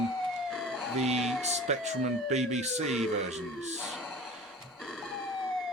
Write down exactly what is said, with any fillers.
the Spectrum and B B C versions.